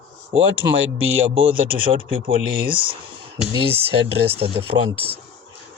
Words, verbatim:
What might be a bother to short people is this headrest at the front.